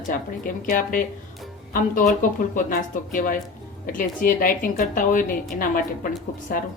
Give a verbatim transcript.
આપણે કેમ કે આપણે આમ તો હલકો ફૂલકો નાસ્તો કહેવાય, એટલે જે ડાયટિંગ કરતા હોય ને એના માટે પણ ખૂબ સારું.